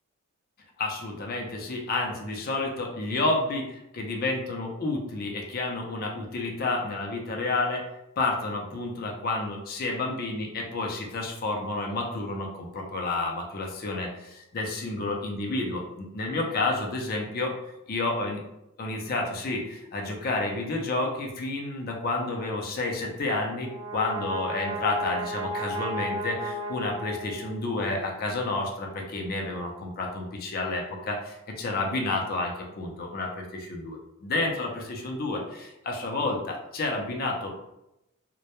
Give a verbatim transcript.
Assolutamente sì, anzi di solito gli hobby che diventano utili e che hanno una utilità nella vita reale partono appunto da quando si è bambini e poi si trasformano e maturano con proprio la maturazione del singolo individuo. N nel mio caso, ad esempio, io ho ini ho iniziato sì a giocare ai videogiochi fin da quando avevo sei, sette anni, quando è entrata, diciamo casualmente, una PlayStation due a casa nostra, perché i miei avevano comprato un P C all'epoca e c'era abbinato anche appunto una PlayStation due. Dentro la PlayStation due a sua volta c'era abbinato